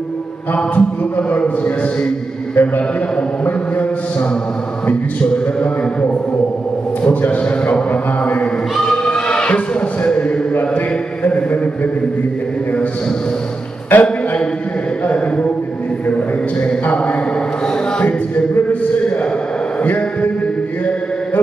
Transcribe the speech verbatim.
Anto na ba was yesi Ewurade a omanya san me bi so da na me ko o ti asha ka wa na me eso say Ewurade na me me pe bi e ni san every idea I know in the Ewurade amen. It's a very say yeah